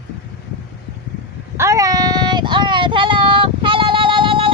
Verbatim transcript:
Alright, alright, hello.